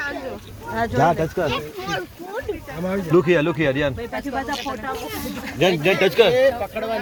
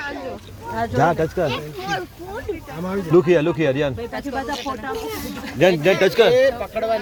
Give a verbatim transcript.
જા ટચ કર. Look here look here યાર. ધ્યાન ધ્યાન ટચ કર.